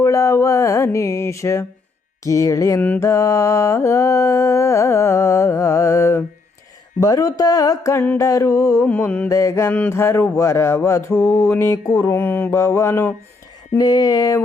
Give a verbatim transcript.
ಉಳವನೀಶ ಕೀಳಿಂದ ಬರುತ ಕಂಡರು ಮುಂದೆ ಗಂಧರ್ವರ ವಧೂನಿ ಕುರುಂಬವನು ನೇ